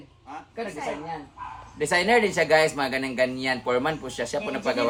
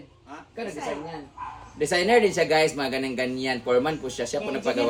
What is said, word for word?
Ha? Kano design yan? Designer din siya guys, mga ganang ganyan. Foreman po siya, siya po nagpagawa.